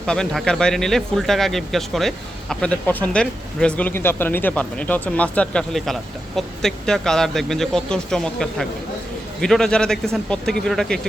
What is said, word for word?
পাবেন। ঢাকার বাইরে নিলে ফুল টাকা আগে বিকাশ করে আপনাদের পছন্দের ড্রেসগুলো কিন্তু আপনারা নিতে পারবেন। এটা হচ্ছে মাস্টার্ড কাঠালি কালারটা, প্রত্যেকটা কালার দেখবেন যে কত চমৎকার থাকবে। ভিডিওটা যারা দেখতেছেন প্রত্যেকে ভিডিওটাকে একটু